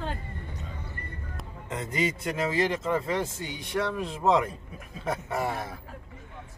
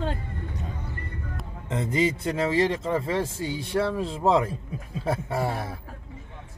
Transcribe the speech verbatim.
هديت انا وياه اللي يقرا فيها السي هشام الجباري.